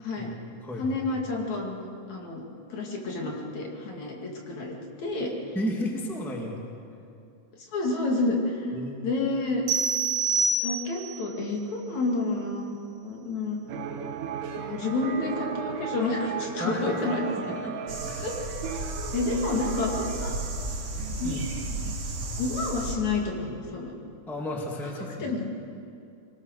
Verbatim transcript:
はい。はいはい。羽がちゃんとあの、あの、プラスチックじゃなくて羽で作られてて、えー、そうなんや。そうです、そうです。そうです。えー、で、ラケット、えーいくらなんだろうな。うん、自分で買ったわけじゃないからちょっと覚えてないですけど。え、でもなんかそんなに、にまんはしないと思います、多分。あ、まあ、さすがにそうっすね。高くても